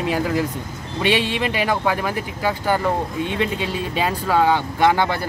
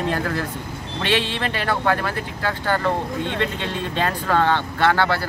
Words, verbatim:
మీ అందరికీ తెలుసు. ఇప్పుడు ఏ ఈవెంట్ అయినా ఒక పది మంది టిక్ టాక్ స్టార్లు ఈవెంట్కి వెళ్ళి డ్యాన్స్లో గానా భజన